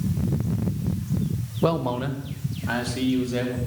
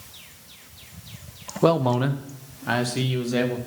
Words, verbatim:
Well, Mona, I see you was able